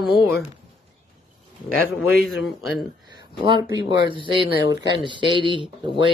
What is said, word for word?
more. That's what Weezer and a lot of people are saying that it was kind of shady the way